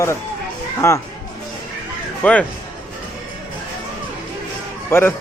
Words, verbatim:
परत हां पळ परत